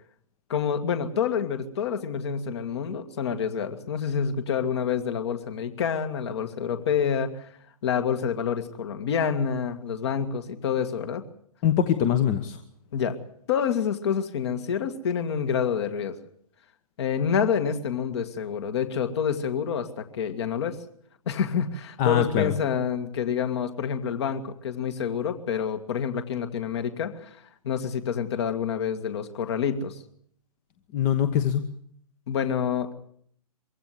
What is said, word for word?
Como, bueno, todo lo inver- todas las inversiones en el mundo son arriesgadas. No sé si has escuchado alguna vez de la bolsa americana, la bolsa europea, la bolsa de valores colombiana, los bancos y todo eso, ¿verdad? Un poquito, más o menos. Ya, todas esas cosas financieras tienen un grado de riesgo. Eh, nada en este mundo es seguro. De hecho, todo es seguro hasta que ya no lo es. Todos Ah, claro. piensan que, digamos, por ejemplo, el banco, que es muy seguro, pero, por ejemplo, aquí en Latinoamérica, no sé si te has enterado alguna vez de los corralitos. No, no, ¿qué es eso? Bueno.